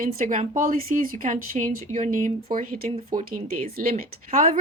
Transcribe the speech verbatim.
Instagram policies, you can change your name for hitting the fourteen days limit. However,